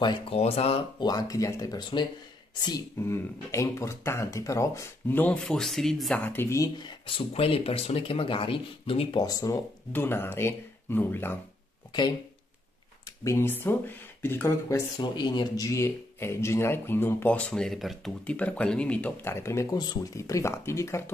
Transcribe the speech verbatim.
qualcosa o anche di altre persone, sì, mh, è importante, però non fossilizzatevi su quelle persone che magari non vi possono donare nulla, ok? Benissimo, vi ricordo che queste sono energie eh, generali, quindi non posso vedere per tutti, per quello vi invito a optare per i miei consulti privati di cartografia.